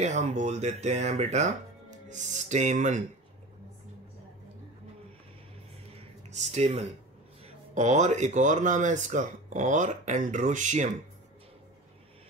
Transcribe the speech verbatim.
हम बोल देते हैं बेटा स्टेमन, स्टेमन। और एक और नाम है इसका, और एंड्रोशियम।